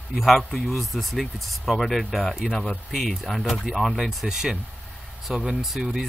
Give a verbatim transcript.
you have to use this link which is provided uh, in our page under the online session. So once you reach